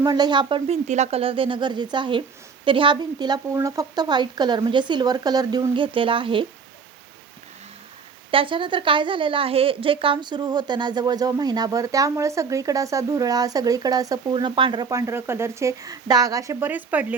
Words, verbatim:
म्हणलं ह्या पण भिंतीला कलर देणं गरजेचं आहे. तर ह्या भिंतीला पूर्ण फक्त व्हाईट कलर म्हणजे सिल्वर कलर देऊन घेतलेला आहे. त्याच्यानंतर काय झालेलं आहे, जे काम सुरू होतं ना जवळजवळ महिनाभर, त्यामुळे सगळीकडे असा धुरळा, सगळीकडे असं पूर्ण पांढरं पांढरं कलरचे डाग असे बरेच पडले